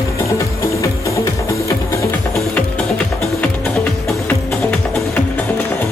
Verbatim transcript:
(no speech)